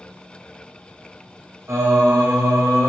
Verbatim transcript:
Uh,